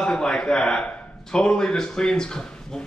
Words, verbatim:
Nothing like that. Totally just cleans